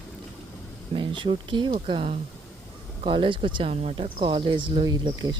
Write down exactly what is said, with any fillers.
Main షూట్కి ఒక కాలేజ్కి వచ్చామన్నమాట. కాలేజ్లో ఈ లొకేషన్.